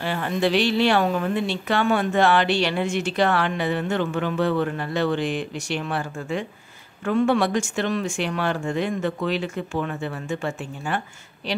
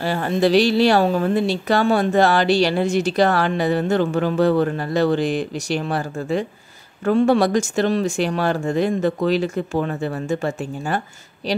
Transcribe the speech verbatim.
அந்த வெயிலையும் அவங்க வந்து நிற்காமல் வந்து ஆடி எனர்ஜெட்டிக்காக ஆடினது வந்து ரொம்ப ரொம்ப ஒரு நல்ல ஒரு விஷயமா இருந்தது. ரொம்ப மகிழ்ச்சி தரும் விஷயமா இருந்தது இந்த கோயிலுக்கு போனது வந்து பார்த்திங்கன்னா.